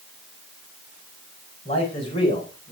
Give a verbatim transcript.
Life is real.